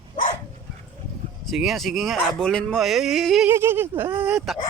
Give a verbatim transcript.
Sige nga, sige nga, abulin mo. Ay, ay, ay, ay, ay, ay, tak.